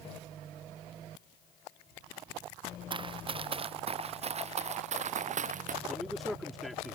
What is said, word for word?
Tell me the circumstances.